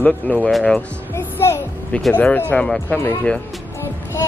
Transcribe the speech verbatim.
look nowhere else because every time I come in here